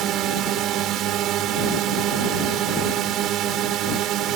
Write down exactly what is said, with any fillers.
(no speech)